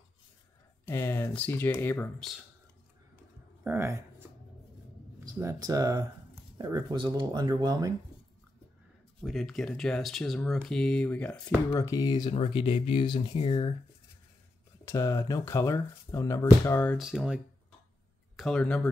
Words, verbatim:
and C J Abrams. All right, so that, uh, that rip was a little underwhelming. We did get a Jazz Chisholm rookie. We got a few rookies and rookie debuts in here. But uh, no color, no numbered cards. The only color numbered